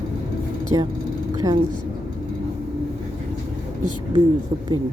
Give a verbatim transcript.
จากครั้ง เอช บี ก็เป็น